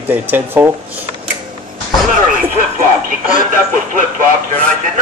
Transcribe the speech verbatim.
They Ted Full. Literally flip-flops. He climbed up with flip-flops and I said, no.